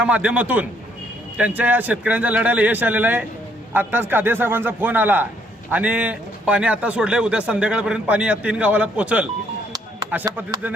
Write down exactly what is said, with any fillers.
माध्यमातून त्यांच्या या शेतकऱ्यांच्या लढ्याला यश आलेलं आहे। आत्ताच कादे साहेबांचा फोन आला आणि पाणी आता सोडले, उद्या संध्याकाळपर्यंत पाणी या तीन गावाला पोचल अशा पद्धतीने